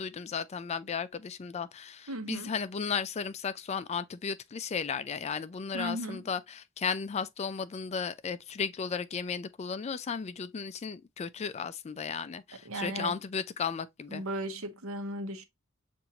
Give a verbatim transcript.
duydum zaten ben bir arkadaşımdan. Hı Biz hı. hani bunlar sarımsak, soğan antibiyotikli şeyler ya. Yani bunları Hı hı. aslında kendin hasta olmadığında hep sürekli olarak yemeğinde kullanıyorsan vücudun için kötü aslında yani. Yani Sürekli evet, antibiyotik almak gibi. bağışıklığını düş